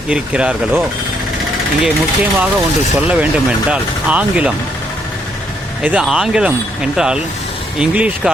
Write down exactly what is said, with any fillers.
இருக்கிறார்களோ, இங்கே முக்கியமாக ஒன்று சொல்ல வேண்டும் என்றால் ஆங்கிலம். இது ஆங்கிலம் என்றால் இங்கிலீஷ்